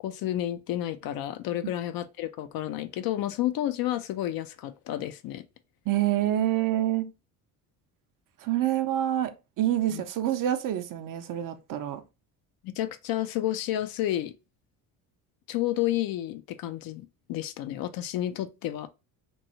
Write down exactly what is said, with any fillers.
ここ数年行ってないから、どれぐらい上がってるかわからないけど、まあその当時はすごい安かったですね。ええ、それはいいですよ。過ごしやすいですよね。それだったら。めちゃくちゃ過ごしやすい、ちょうどいいって感じでしたね。私にとっては。